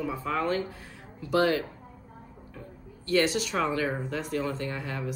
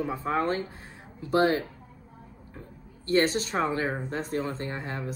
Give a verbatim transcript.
my filing. But yeah, it's just trial and error. That's the only thing I have is